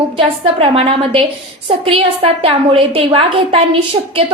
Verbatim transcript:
खूप जास्त प्रमाणामध्ये सक्रिय असतात, त्यामुळे देवा घेताना शक्यतो